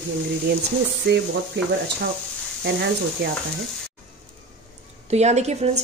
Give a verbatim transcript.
Ingredients में, इससे बहुत फ्लेवर अच्छा एनहांस होके आता है। तो यहाँ देखिए फ्रेंड्स